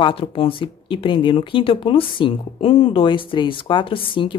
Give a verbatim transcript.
quatro pontos e, e prender no quinto, eu pulo cinco. Um, dois, três, quatro, cinco,